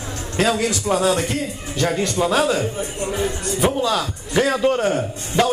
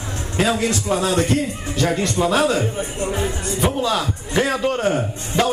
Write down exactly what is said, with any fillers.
Tem alguém esplanada aqui? Jardim Esplanada? Vamos lá. Ganhadora da